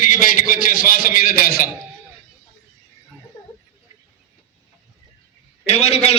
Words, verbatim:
బయటకు వచ్చే శ్వాస మీద ధ్యాస. ఎవరు